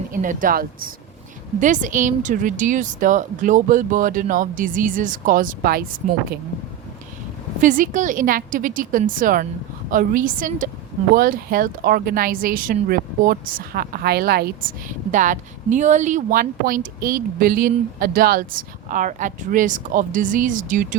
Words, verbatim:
in adults. This aimed to reduce the global burden of diseases caused by smoking. Physical inactivity concern. A recent World Health Organization reports hi- highlights that nearly one point eight billion adults are at risk of disease due to